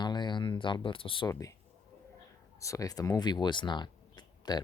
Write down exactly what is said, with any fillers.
ale în Alberto Sordi. So if the movie was not that